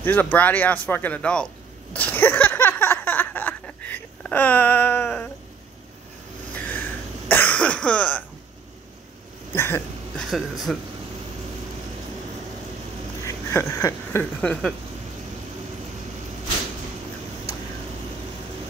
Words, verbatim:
She's a bratty ass fucking adult. uh...